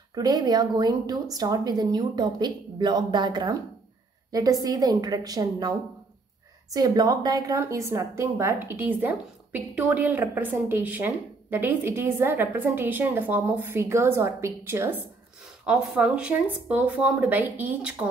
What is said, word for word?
Today we are going to start with a new topic, block diagram. Let us see the introduction now. So a block diagram is nothing but it is the pictorial representation, that is it is a representation in the form of figures or pictures of functions performed by each component.